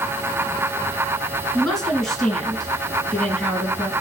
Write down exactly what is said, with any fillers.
You must understand, began Howard